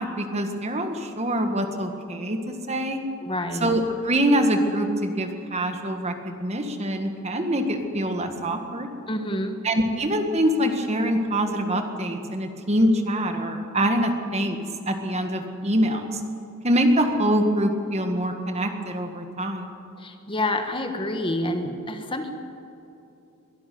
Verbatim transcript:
because they're unsure what's okay to say. Right. So, agreeing as a group to give casual recognition can make it feel less awkward. Mhm. And even things like sharing positive updates in a team chat or adding a thanks at the end of emails can make the whole group feel more connected over time. Yeah, I agree, and uh, some